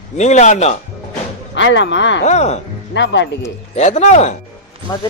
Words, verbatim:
நீங்களே ஆடணும். ஆடலாமா? என்ன பாட்டுக்கு? எத்தனை? மதுரை